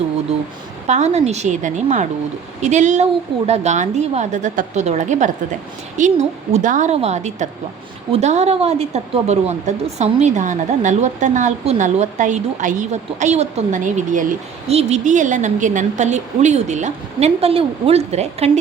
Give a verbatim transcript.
ವುದು, ಪಾನ ನಿಷೇಧನೆ ಮಾಡುವುದು, ಇದೆಲ್ಲವೂ ಕೂಡ ಗಾಂಧಿವಾದದ ತತ್ವದೊಳಗೆ ಬರ್ತದೆ. ಇನ್ನು ಉದಾರವಾದಿ ತತ್ವ. ಉದಾರವಾದಿ ತತ್ವ ಬರುವಂಥದ್ದು ಸಂವಿಧಾನದ ನಲವತ್ತ ನಾಲ್ಕು ನಲವತ್ತೈದು ಐವತ್ತು ಐವತ್ತೊಂದನೇ ವಿಧಿಯಲ್ಲಿ. ಈ ವಿಧಿಯೆಲ್ಲ ನಮಗೆ ನೆನಪಲ್ಲಿ ಉಳಿಯುವುದಿಲ್ಲ. ನೆನಪಲ್ಲಿ ಉಳಿದ್ರೆ ಖಂಡಿತ